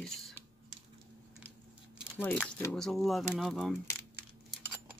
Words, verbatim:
plates. There was eleven of them.